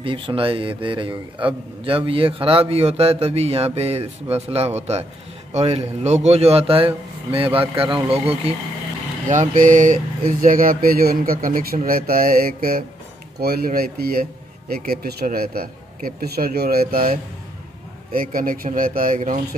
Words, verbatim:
Beep सुनाई दे रही होगी। अब जब ये ख़राब ही होता है तभी यहाँ पे मसला होता है। और लोगो जो आता है, मैं बात कर रहा हूँ लोगो की, यहाँ पे इस जगह पे जो इनका कनेक्शन रहता है, एक कोयल रहती है, एक कैपेसिटर रहता है। कैपेसिटर जो रहता है एक कनेक्शन रहता है ग्राउंड से।